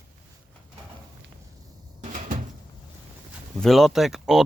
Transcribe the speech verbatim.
Wylotek od